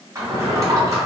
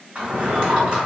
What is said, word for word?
(no speech)